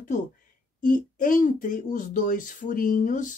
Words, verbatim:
e entre os dois furinhos